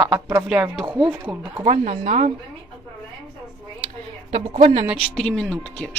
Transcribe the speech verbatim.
Отправляю в духовку буквально на, да, буквально на четыре минутки.